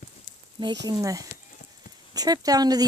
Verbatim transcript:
making the trip down to the